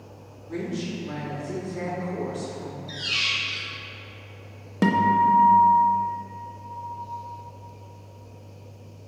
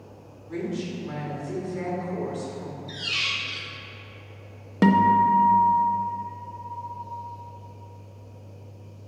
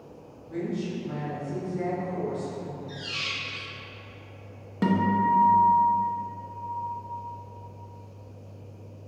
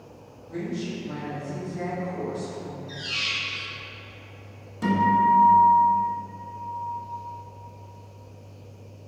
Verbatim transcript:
which ran a zigzag course from